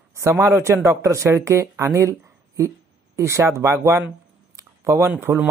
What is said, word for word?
समालोचन डॉक्टर शेळके, अनिल इशाद बागवान, पवन फुलमा।